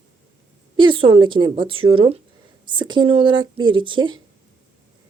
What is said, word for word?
Bir sonrakine batıyorum. Sık iğne olarak bir iki